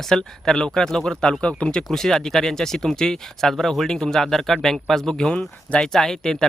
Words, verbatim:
असेल तर लवकरात लवकर तालुका तुमचे कृषी अधिकारी यांच्याशी तुमची सातबारा होल्डिंग तुमचं आधार कार्ड बँक पासबुक घेऊन जायचं आहे. ते